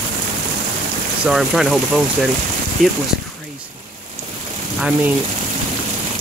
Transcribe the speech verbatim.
Sorry, I'm trying to hold the phone steady. It was crazy. I mean,